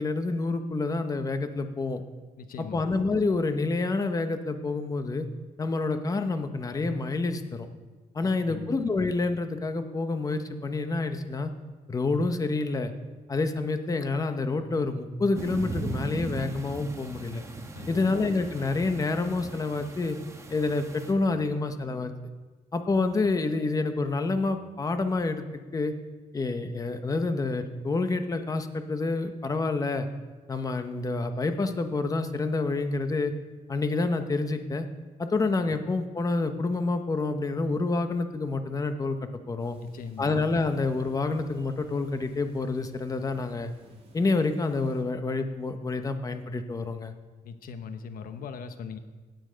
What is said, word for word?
இருந்து நூறுக்குள்ள தான் அந்த வேகத்துல போவோம். அப்போ நிச்சயமா. அந்த மாதிரி ஒரு நிலையான வேகத்துல போகும்போது, நம்மளோட கார் நமக்கு நெறைய மைலேஜ் தரும். ஆனா இந்த ம். குறுக்கு வழியிலன்றதுக்காக போக முயற்சி பண்ணி என்ன ஆயிடுச்சுன்னா, ரோடும் சரியில்ல. அதே சமயத்துல எங்களால அந்த ரோட்ல ஒரு முப்பது கிலோமீட்டருக்கு மேலேயே வேகமாவும் போ முடியல. இதனால எங்களுக்கு நெறைய நேரமும் செலவாச்சு. இதுல பெட்ரோலும் அதிகமா செலவாச்சு. அப்போ வந்து இது இது எனக்கு ஒரு நல்ல பாடமா எடுத்துக்கிட்டு, எ எ அதாவது இந்த டோல்கேட்ல காசு கட்டுறது பரவால்ல. நம்ம இந்த பைபாஸ்ல போறது தான் சிறந்த வழிங்கிறது, அன்னைக்கு தான் நான் தெரிஞ்சுக்கிட்டேன். அத்தோட நாங்க எப்பவும் போனா குடும்பமா போறோம் அப்படின்னா, ஒரு வாகனத்துக்கு மட்டும் தானே டோல் கட்ட போறோம். நிச்சயமா. அதனால அந்த ஒரு வாகனத்துக்கு மட்டும் டோல் கட்டிட்டே போறது சிறந்ததா நாங்க இன்னைய வரைக்கும் அந்த ஒரு வ வழி மு முறை தான் பயன்படுத்திட்டு வரோங்க. நிச்சயமா, நிச்சயமா. ரொம்ப அழகா சொன்னீங்க.